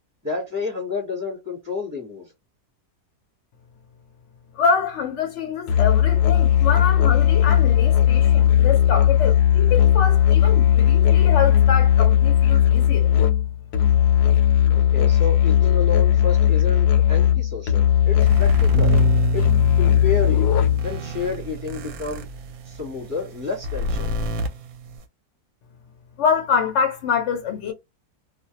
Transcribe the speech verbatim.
That way, hunger doesn't control the mood. Well, hunger changes everything. When I'm hungry, I'm less patient, less talkative. Eating first, even briefly, helps that company feels easier. Okay, so eating alone first isn't antisocial, it's practical. It prepares you, and shared eating becomes smoother, less tension. Well, context matters again.